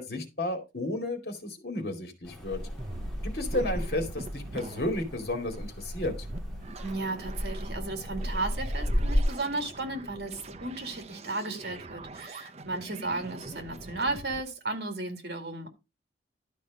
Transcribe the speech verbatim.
sichtbar, ohne dass es unübersichtlich wird. Gibt es denn ein Fest, das dich persönlich besonders interessiert? Ja, tatsächlich. Also das Phantasiafest finde ich besonders spannend, weil es so unterschiedlich dargestellt wird. Manche sagen, es ist ein Nationalfest, andere sehen es wiederum